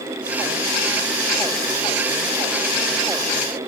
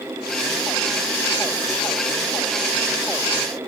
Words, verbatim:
(no speech)